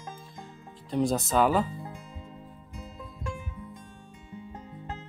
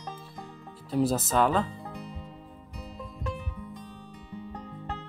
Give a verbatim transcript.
Aqui temos a sala.